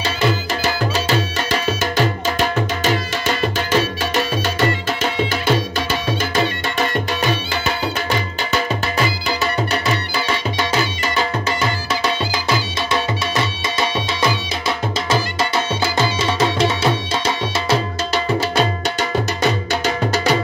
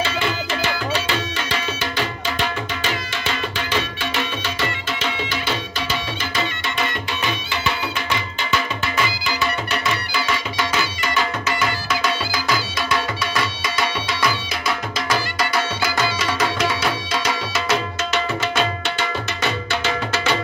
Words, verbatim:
(no speech)